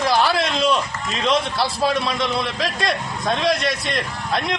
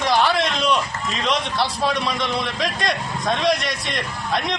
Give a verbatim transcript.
ఆరేళ్ళు ఈ రోజు కలసపాడు మండలంలో పెట్టి సర్వే చేసి అన్ని